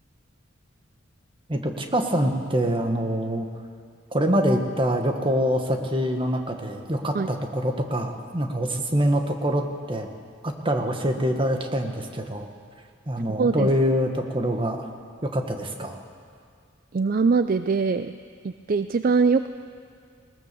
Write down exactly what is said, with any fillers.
えっと、ちかさんって、あの、これまで行った旅行先の中で良かっはい。たところとか、なんかおすすめのところってあったら教えていただきたいんですけど、あの、どうそうです。いうところが良かったですか？今までで行って一番よ